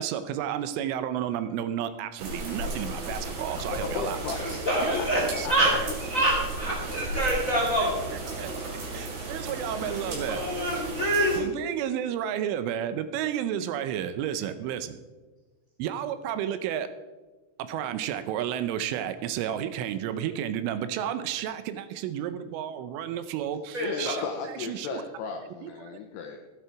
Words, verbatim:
up because I understand y'all don't know, know, know, know absolutely nothing about basketball, so I help y'all out. Here's what y'all mess up at. The thing is this right here, man. The thing is this right here. Listen, listen. Y'all would probably look at a Prime Shaq or Orlando Shaq and say, oh, he can't dribble, he can't do nothing. But y'all, Shaq can actually dribble the ball, run the floor. Man, Shaq actually shut the problem, man. You crazy.